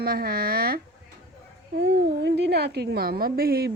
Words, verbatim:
Mama, ha? Oo, hindi na aking mama, babe.